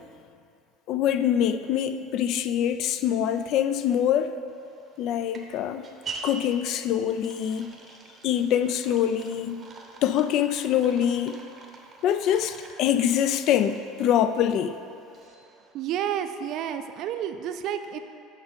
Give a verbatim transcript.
would make me appreciate small things more, like uh, cooking slowly, eating slowly, talking slowly, not just existing properly. Yes, yes. I mean, just like if